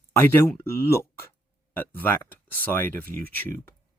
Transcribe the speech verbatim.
I don't look at that side of YouTube.